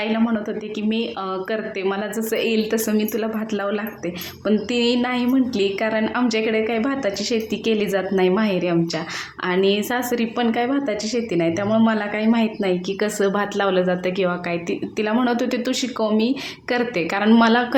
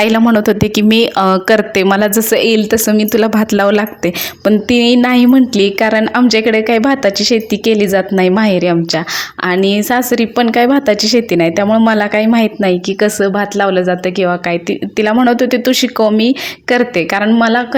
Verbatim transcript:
आईला म्हणत होते की मी करते, मला जसं येईल तसं मी तुला भात लावू लागते, पण ती नाही म्हटली, कारण आमच्याकडे काही भाताची शेती केली जात नाही माहेरी आमच्या, आणि सासरी पण काही भाताची शेती नाही, त्यामुळे मला काही माहीत नाही की कसं भात लावलं जातं किंवा काय. ती तिला म्हणत होते तू शिकव, मी करते, कारण मला